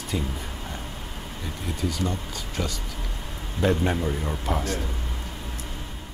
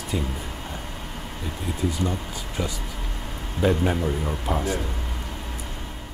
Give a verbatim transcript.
thing. It, it is not just bad memory or past. Yeah.